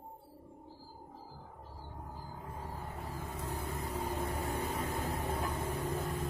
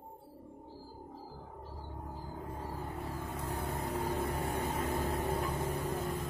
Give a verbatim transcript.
(no speech)